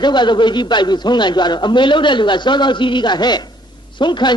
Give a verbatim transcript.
这个都被击败，就从南抓了。啊，没留的那个小小西西个嘿，从看。